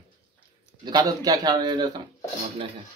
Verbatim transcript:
दिखा दो क्या ख्याल है मतलब है।